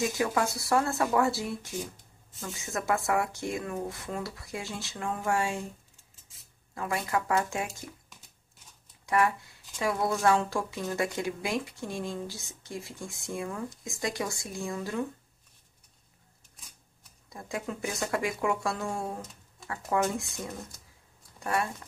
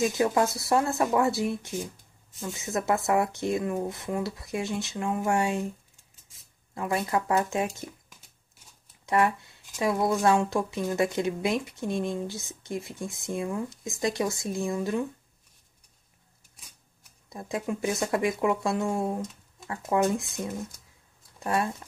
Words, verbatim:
E aqui eu passo só nessa bordinha aqui. Não precisa passar aqui no fundo, porque a gente não vai, não vai encapar até aqui, tá? Então, eu vou usar um topinho daquele bem pequenininho de, que fica em cima. Esse daqui é o cilindro. Tá até com preço, eu acabei colocando a cola em cima, tá?